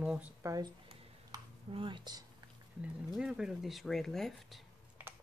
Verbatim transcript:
more, I suppose. Right, and there's a little bit of this red left.